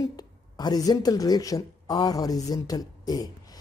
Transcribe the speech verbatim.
horizontal reaction are horizontal A.